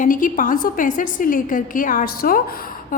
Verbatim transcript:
यानी कि पाँच सौ पैंसठ से लेकर के आठ सौ